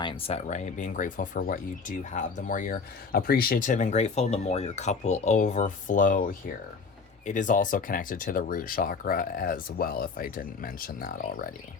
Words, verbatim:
mindset, right? Being grateful for what you do have. The more you're appreciative and grateful, the more your cup will overflow here. It is also connected to the root chakra as well, if I didn't mention that already.